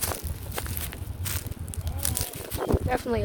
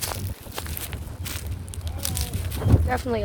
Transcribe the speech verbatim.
Definitely.